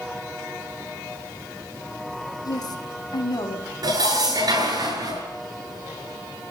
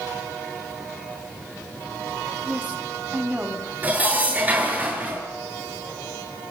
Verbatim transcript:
Yes, I know.